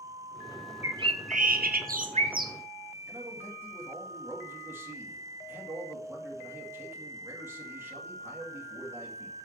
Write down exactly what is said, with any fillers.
And I will deck thee with all the robes of the sea, and all the plunder that I have taken in rare cities shall be piled before thy feet.